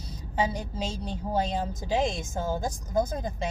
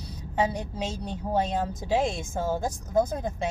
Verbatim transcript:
and it made me who I am today. So that's those are the things